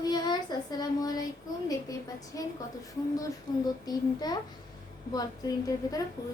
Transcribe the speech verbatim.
Viewers আসসালামু আলাইকুম। দেখতেই পাচ্ছেন কত সুন্দর সুন্দর তিনটা বল প্রিন্টের ভিতরে